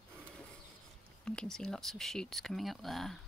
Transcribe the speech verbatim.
You can see lots of shoots coming up there.